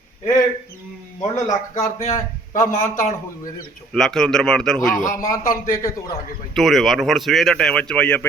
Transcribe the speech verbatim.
ਇਹ ਮੁੱਲ ਲੱਖ ਕਰਦੇ ਆ ਤਾਂ ਮਾਨਤਾਨ ਹੋ ਜੂ ਇਹਦੇ ਵਿੱਚੋਂ ਲੱਖ ਦੇ ਅੰਦਰ ਮਾਨਤਾਨ ਹੋ ਜੂਗਾ ਹਾਂ ਮਾਨਤਾਨ ਦੇ ਕੇ ਤੋਰਾਂਗੇ ਬਾਈ ਤੋਰੇ ਵਾਰ ਹੁਣ ਸਵੇਰ ਦਾ ਟਾਈਮ ਆ ਚਵਾਈ